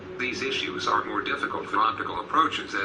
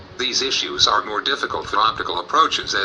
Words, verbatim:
These issues are more difficult for optical approaches